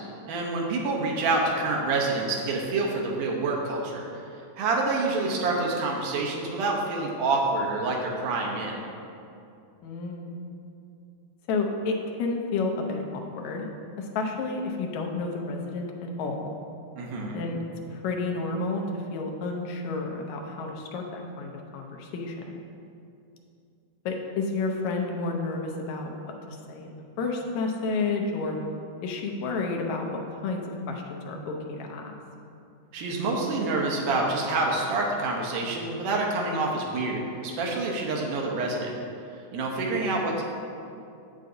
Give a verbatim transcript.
And when people reach out to current residents to get a feel for the real work culture, how do they usually start those conversations without feeling awkward or like they're prying in? Mm. So it can feel a bit awkward, especially if you don't know the resident at all. Hmm. And it's pretty normal to feel unsure about how to start that kind of conversation. But is your friend more nervous about what to say in the first message, or is she worried about what kinds of questions are okay to ask? She's mostly nervous about just how to start the conversation without it coming off as weird, especially if she doesn't know the resident. You know, figuring out what